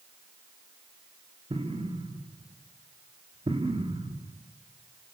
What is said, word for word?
(no speech)